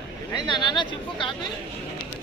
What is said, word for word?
అయిందా నాన్న చెప్పు కాపీ